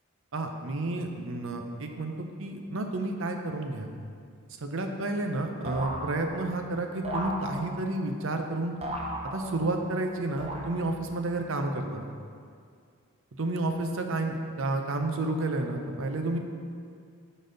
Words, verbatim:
पहा, मी न एक म्हणतो, की ना तुम्ही काय करून घ्या. सगळ्यात पहिले ना अ, प्रयत्न हा करा, की तुम्ही काहीतरी विचार करून आता सुरुवात करायची ना, तर तुम्ही ऑफिसमध्ये जर काम करता. तुम्ही ऑफिसचं काय का काम सुरू केलंय ना, तर पहिले तुम्ही